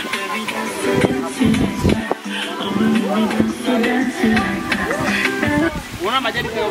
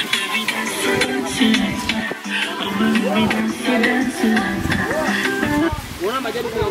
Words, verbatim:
Una mayoría